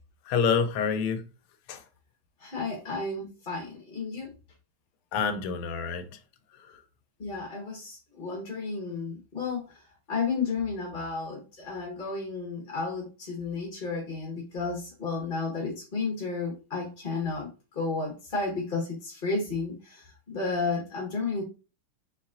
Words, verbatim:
Hello, how are you? Hi, I'm fine. And you? I'm doing all right. Yeah, I was wondering. Well, I've been dreaming about uh, going out to the nature again because, well, now that it's winter, I cannot go outside because it's freezing. But I'm dreaming.